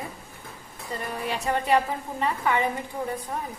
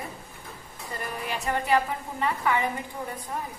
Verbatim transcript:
तर याच्यावरती आपण पुन्हा काळं मीठ थोडंसं